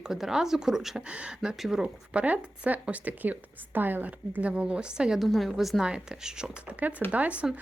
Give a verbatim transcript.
одразу, коротше, на півроку вперед. Це ось такий от стайлер для волосся. Я думаю, ви знаєте, що це таке. Це Dyson